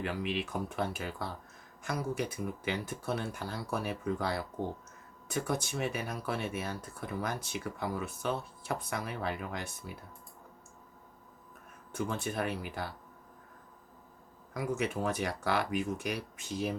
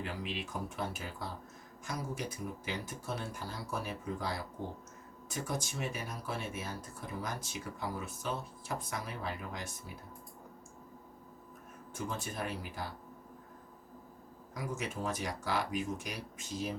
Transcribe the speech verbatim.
면밀히 검토한 결과 한국에 등록된 특허는 단 한 건에 불과하였고 특허 침해된 한 건에 대한 특허료만 지급함으로써 협상을 완료하였습니다. 두 번째 사례입니다. 한국의 동아제약과 미국의 비엠